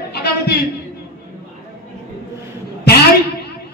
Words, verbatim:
আগামী দিন। তাই